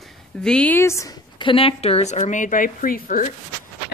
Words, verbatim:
These connectors are made by Prefert.